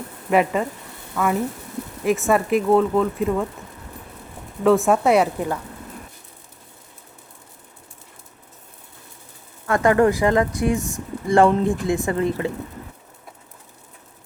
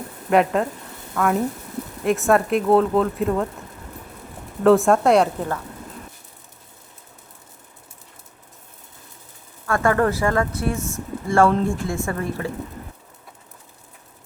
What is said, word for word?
Batter आणि एकसारखे गोल गोल फिरवत डोसा तयार केला. आता डोशाला चीज लावून घेतले सगळीकडे.